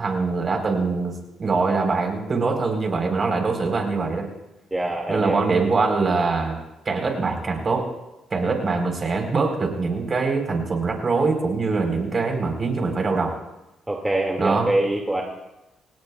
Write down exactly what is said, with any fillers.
thằng đã từng gọi là bạn tương đối thân như vậy mà nó lại đối xử với anh như vậy đó. Dạ, nên là quan điểm của anh là càng ít bạn càng tốt, càng ít bạn mình sẽ bớt được những cái thành phần rắc rối cũng như là những cái mà khiến cho mình phải đau đầu. Ok, em hiểu cái ý của anh.